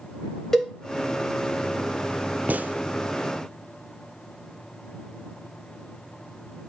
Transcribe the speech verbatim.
(no speech)